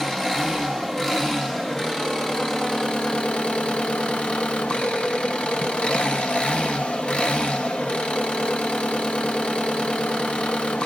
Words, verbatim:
(no speech)